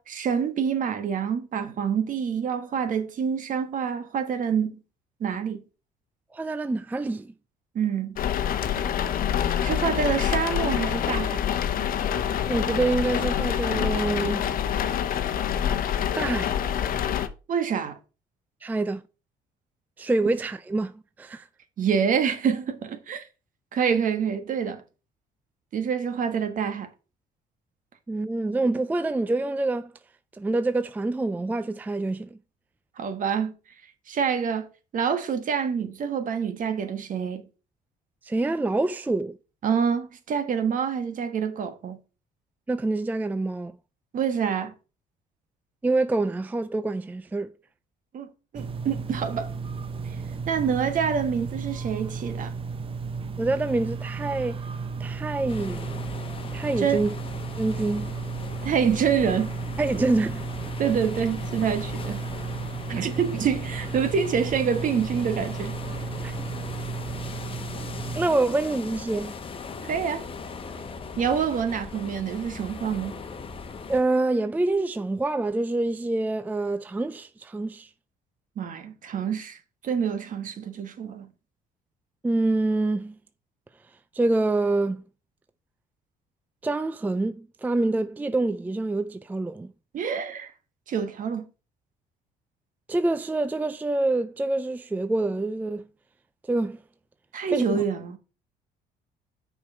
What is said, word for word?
神笔马良把皇帝要画的金山画画在了哪里？画在了哪里？嗯，是画在了沙漠还是大海？我觉得应该是画在了大海。为啥？猜的，水为财嘛。耶，可以可以可以，对的，的确是画在了大海。嗯，这种不会的你就用这个咱们的这个传统文化去猜就行。好吧，下一个，老鼠嫁女，最后把女嫁给了谁？谁呀？老鼠？嗯，是嫁给了猫还是嫁给了狗？那肯定是嫁给了猫。为啥？因为狗男耗子多管闲事儿。嗯嗯嗯，好吧。那哪吒的名字是谁起的？哪吒的名字太太太乙真真君，太乙真人，太乙真人，对对对，是他取的。真君怎么听起来像一个病菌的感觉？那我问你一些，可以啊。你要问我哪方面的？是神话吗？呃，也不一定是神话吧，就是一些呃常识常识。妈呀，常识！最没有常识的就是我了。嗯，这个张衡发明的地动仪上有几条龙？九条龙。这个是这个是这个是学过的，这个这个太久远了。